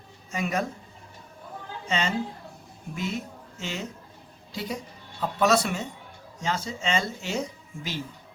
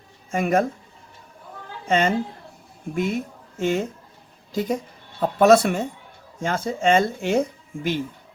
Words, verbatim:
Angle N B ए, ठीक है। अब प्लस में यहाँ से एल ए बी,